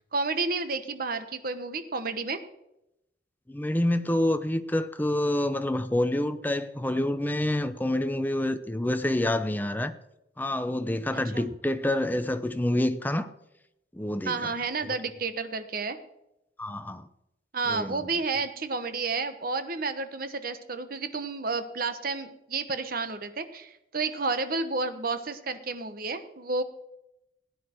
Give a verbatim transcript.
Comedy नहीं देखी बाहर की कोई मूवी कॉमेडी में? कॉमेडी में तो अभी तक अ, मतलब हॉलीवुड टाइप, हॉलीवुड में कॉमेडी मूवी वैसे याद नहीं आ रहा है। हाँ, वो देखा था अच्छा। डिक्टेटर, ऐसा कुछ मूवी एक था ना, वो हाँ देखा हाँ, है ना, वो। द डिक्टेटर करके है। हाँ हाँ, हाँ वही वो भी मूवी। है, अच्छी कॉमेडी है। और भी मैं अगर तुम्हें सजेस्ट करूँ, क्योंकि तुम लास्ट टाइम यही परेशान हो रहे थे, तो एक हॉरिबल बॉसेस करके मूवी है वो।